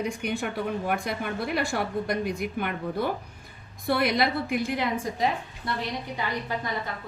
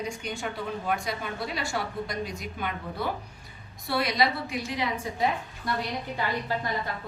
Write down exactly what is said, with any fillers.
Screenshot ತೊಗೊಂಡು WhatsApp ಮಾಡ್ಬೋದು, ಇಲ್ಲ ಶಾಪ್ಗೆ ಬಂದು ವಿಸಿಟ್ ಮಾಡ್ಬೋದು. ಸೊ ಎಲ್ಲರಿಗೂ ತಿಳಿದಿದೆ ಅನಿಸುತ್ತೆ ನಾವು ಏನಕ್ಕೆ ತಾಳಿ ಇಪ್ಪತ್ನಾಲ್ಕು ಹಾಕೋ